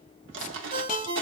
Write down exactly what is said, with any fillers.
(no speech)